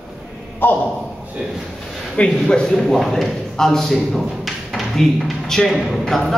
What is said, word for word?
otto. Sì. Quindi questo è uguale al seno di centottanta